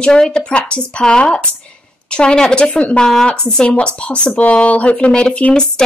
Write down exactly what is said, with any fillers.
Enjoyed the practice part, trying out the different marks and seeing what's possible, hopefully made a few mistakes.